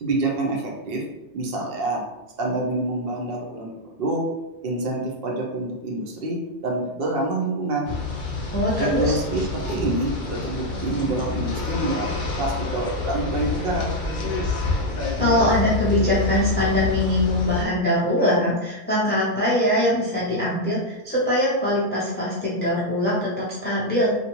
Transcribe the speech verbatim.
Kebijakan efektif, misalnya standar minimum bahan baku dalam produk, insentif pajak untuk industri, dan label ramah lingkungan. Oh, terus? Regulasi seperti ini terbukti mendorong industri menyerap plastik daur ulang baik negara. Kalau ada kebijakan standar minimum bahan daur ulang, langkah apa ya yang bisa diambil supaya kualitas plastik daur ulang tetap stabil?